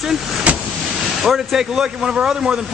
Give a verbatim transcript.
or to take a look at one of our other more than